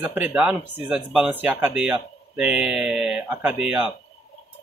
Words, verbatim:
precisa predar, não precisa desbalancear a cadeia, é, a cadeia